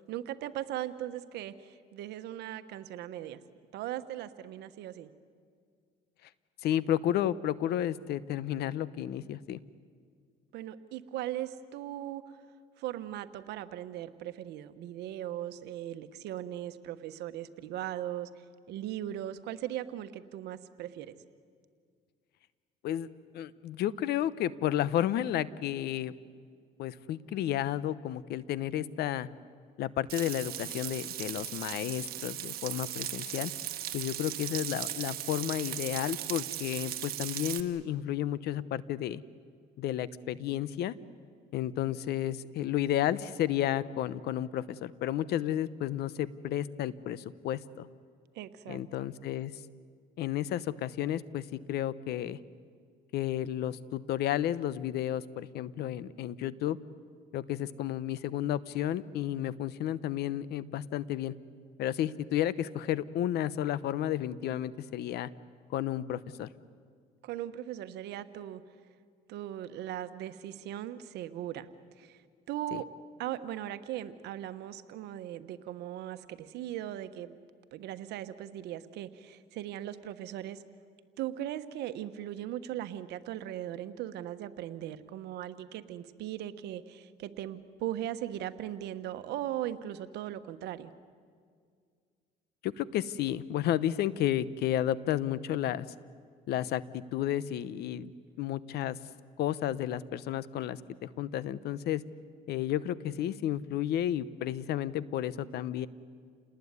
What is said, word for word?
¿Nunca te ha pasado entonces que dejes una canción a medias? Todas te las terminas sí o sí. Sí, procuro procuro, este, terminar lo que inicio, sí. Bueno, ¿y cuál es tu formato para aprender preferido? ¿Videos, eh, lecciones, profesores privados, libros? ¿Cuál sería como el que tú más prefieres? Pues, mm, yo creo que por la forma en la que, pues, fui criado, como que el tener esta la parte de la educación de de los maestros de forma presencial, pues, yo creo que esa es la la forma ideal, porque, pues, también influye mucho esa parte de de la experiencia. Entonces, eh, lo ideal sí sería con con un profesor, pero muchas veces, pues, no se presta el presupuesto. Exacto. Entonces, en esas ocasiones, pues sí creo que que los tutoriales, los videos, por ejemplo, en en YouTube, creo que esa es como mi segunda opción y me funcionan también, eh, bastante bien. Pero sí, si tuviera que escoger una sola forma, definitivamente sería con un profesor. Con un profesor sería tu, tu la decisión segura. Sí. Tú, ah, bueno, ahora que hablamos como de, de cómo has crecido, de que pues, gracias a eso pues dirías que serían los profesores, ¿tú crees que influye mucho la gente a tu alrededor en tus ganas de aprender? Como alguien que te inspire, que, que te empuje a seguir aprendiendo o incluso todo lo contrario. Yo creo que sí. Bueno, dicen que que adoptas mucho las las actitudes y y muchas cosas de las personas con las que te juntas. Entonces, eh, yo creo que sí, sí influye y precisamente por eso también